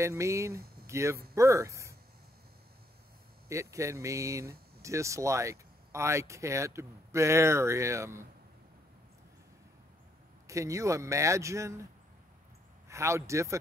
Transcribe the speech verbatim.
can mean give birth. It can mean dislike. I can't bear him. Can you imagine how difficult